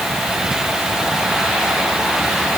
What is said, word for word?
(no speech)